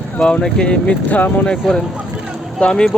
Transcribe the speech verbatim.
বা অনেকে মিথ্যা মনে করেন। তো আমি